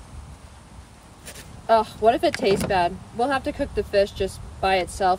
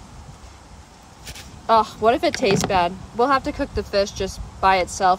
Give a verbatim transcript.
Oh, what if it tastes bad? We'll have to cook the fish just by itself.